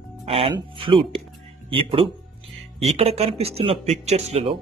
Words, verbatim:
And flute. ఇప్పుడు ఇక్కడ కనిపిస్తున్న పిక్చర్స్లలో